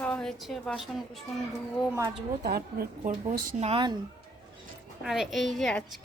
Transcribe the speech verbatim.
খাওয়া হয়েছে, বাসন কুসন ধুবো, মাজবো, তারপরে করবো স্নান। আর এই যে আজকে